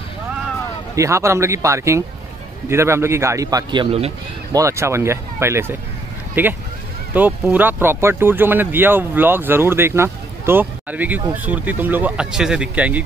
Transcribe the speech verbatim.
यहाँ पर हम लोग की पार्किंग, जिधर पे हम लोग की गाड़ी पार्क की हम लोग ने, बहुत अच्छा बन गया है पहले से। ठीक है, तो पूरा प्रॉपर टूर जो मैंने दिया वो व्लॉग ज़रूर देखना, तो आरवी की खूबसूरती तुम लोगों को अच्छे से दिख के आएंगी।